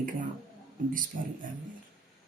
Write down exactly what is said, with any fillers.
tiga di separuh air.